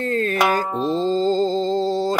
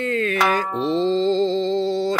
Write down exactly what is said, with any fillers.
ओ